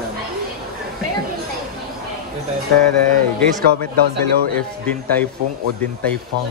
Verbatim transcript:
Tere, guys, comment down below if Din Tai Fung o Din Tai Fung.